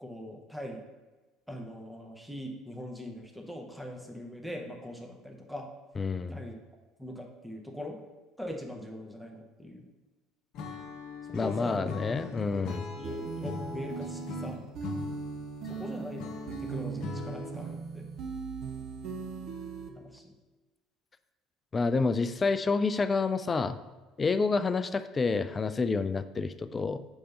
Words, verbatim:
こう対あの非日本人の人と会話する上で、まあ、交渉だったりとか、うん、やはり部下っていうところが一番重要なんじゃないのっていう。まあまあね、うん。見える化してさ、そこじゃないの、テクノロジーの力使うのって話。まあでも実際消費者側もさ、英語が話したくて話せるようになってる人と